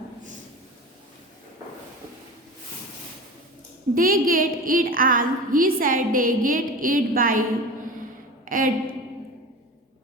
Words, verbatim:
They get it all. He said they get it by at